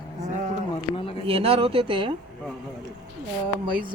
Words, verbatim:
येणार होते ते मैज